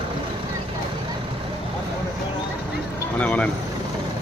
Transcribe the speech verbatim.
mana mana